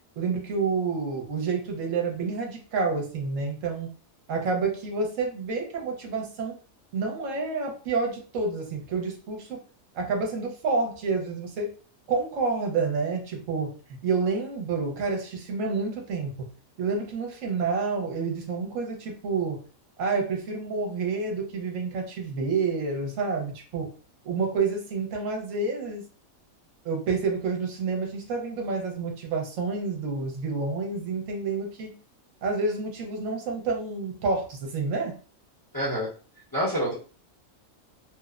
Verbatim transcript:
Eu lembro que o, o jeito dele era bem radical, assim, né? Então, acaba que você vê que a motivação não é a pior de todas, assim, porque o discurso acaba sendo forte e às vezes você concorda, né? Tipo, e eu lembro, cara, eu assisti esse filme há muito tempo. Eu lembro que no final ele disse alguma coisa tipo, ah, eu prefiro morrer do que viver em cativeiro, sabe? Tipo, uma coisa assim. Então, às vezes eu percebo que hoje no cinema a gente está vendo mais as motivações dos vilões e entendendo que às vezes os motivos não são tão tortos assim, né? Aham. Nossa, não.